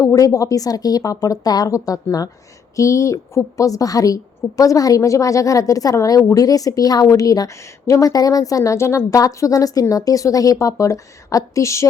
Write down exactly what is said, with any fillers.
एवढे बॉबीसारखे हे पापड तयार होतात ना की खूपच भारी खूपच भारी. म्हणजे माझ्या घरात तरी सर्वांना एवढी रेसिपी ही आवडली ना, म्हणजे म्हाताऱ्या माणसांना ज्यांना दातसुद्धा नसतील ना ते सुद्धा हे पापड अतिशय